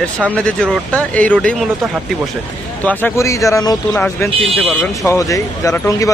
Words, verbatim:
এর সামনে যে রোডটা, এই রোডেই মূলত হাটটি বসে। তো আশা করি যারা নতুন আসবেন চিনতে পারবেন সহজেই, যারা টঙ্গী